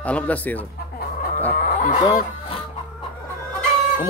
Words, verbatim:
a lâmpada acesa, tá? Então,